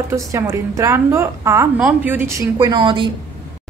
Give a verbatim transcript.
stiamo rientrando a non più di cinque nodi.